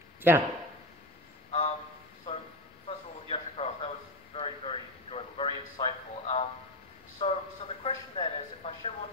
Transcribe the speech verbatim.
Yeah. Um, so, first of all, Yashikov, that was very, very enjoyable, very insightful. Um, so, so the question then is, if Hashem wants